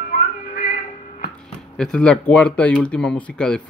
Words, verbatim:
Esta es la cuarta y última música de